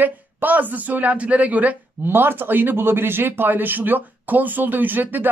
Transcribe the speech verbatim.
Bazı söylentilere göre Mart ayını bulabileceği paylaşılıyor. Konsolda ücretli